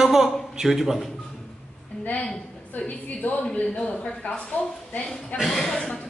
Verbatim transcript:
하고 저주받는 거예요. And then, so if you don't really know the correct gospel, then you have no choice but to